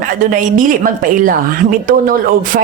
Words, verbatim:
Adunay dili magpaila, mitunol og